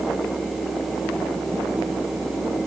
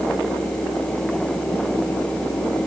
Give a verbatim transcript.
(no speech)